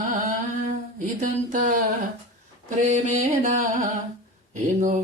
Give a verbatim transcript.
ఇదంతా ప్రేమేనా ఎన్నో